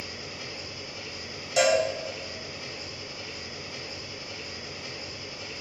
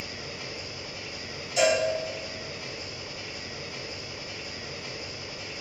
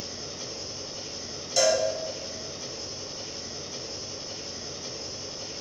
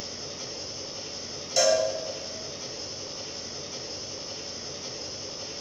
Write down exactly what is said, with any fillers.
(no speech)